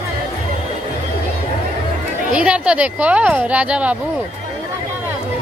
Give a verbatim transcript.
इधर तो देखो राजा बाबू।